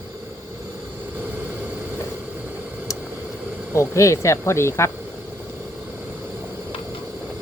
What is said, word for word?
โอเคแซ่บพอดีครับ